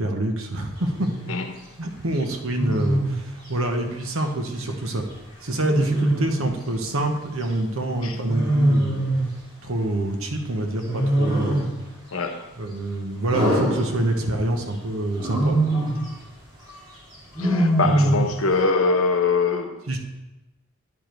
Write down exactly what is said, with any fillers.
Perlux, où on se ruine. Euh, voilà, et puis simple aussi sur tout ça. C'est ça la difficulté, c'est entre simple et en même temps pas trop cheap, on va dire, pas trop. Euh, ouais. euh, voilà, il faut que ce soit une expérience un peu euh, sympa. Bah, je pense que. Si je...